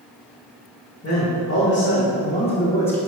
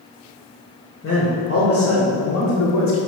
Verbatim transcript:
Then, all of a sudden, a month ago, what's